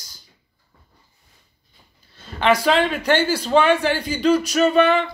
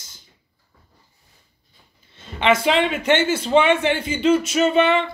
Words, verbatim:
Asani B'Tevis was that if you do tshuva,